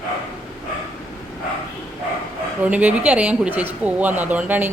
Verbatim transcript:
റോണി ബേബിക്ക് അറിയാൻ കുടി ചേച്ചി പോവാന്ന്, അതുകൊണ്ടാണ്